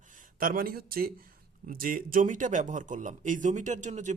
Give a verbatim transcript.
তার মানে হচ্ছে যে জমিটা ব্যবহার করলাম, এই জমিটার জন্য যে